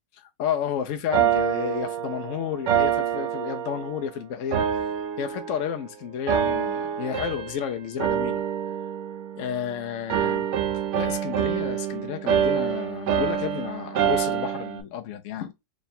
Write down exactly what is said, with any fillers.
آه، آه، هو في فعلًا يا يا في دمنهور يا هي في في يا في دمنهور يا في البحيرة، هي في حتّة قريّبة من إسكندرية عمومًا يعني، هي حلوة جزيرة جزيرة جميلة. آآ لأ إسكندرية إسكندرية كمدينة بيقول لك يا ابني عروس البحر الأبيض يعني.